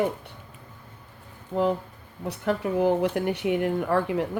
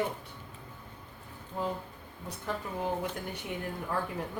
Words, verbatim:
well, was comfortable with initiating an argument in the